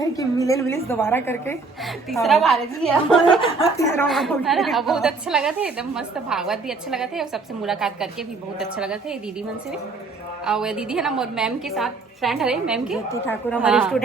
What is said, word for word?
कि मिले मिले दोबारा करके तीसरा बार दिया तीसरा बार बहुत अच्छा लगा था, एकदम मस्त। भागवत भी अच्छा लगा था और सबसे मुलाकात करके भी बहुत अच्छा लगा था दीदी मन से भी। और दीदी है ना मैम के साथ फ्रेंड है, मैम के ठाकुर हमारे स्टूडेंट